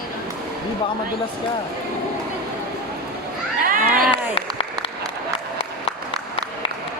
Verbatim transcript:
Hindi, baka madulas ka. Nice!